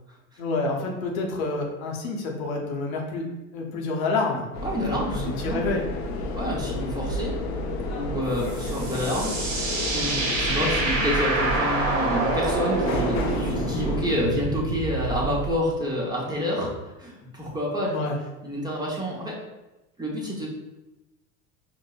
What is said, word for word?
Ouais, en fait, peut-être, heu, un signe, ça pourrait être me mettre plus heu, plusieurs alarmes, Ouais, une alarme, tout des petits simplement. réveils. Ouais, un signe forcé ou heu, sur un peu d'alarme. Ou sinon si peut-être il y a quelqu'un, une personne qui tu te dis: «OK, heu, viens toquer, heu, à ma porte, heu, à telle heure», pourquoi pas? Ouais. Une intervention en fait, le but c'est de